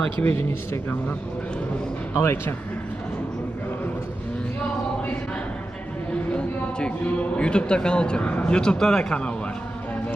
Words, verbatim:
Takip edin Instagram'dan. Alayken. YouTube'da kanal açalım. YouTube'da da kanal var.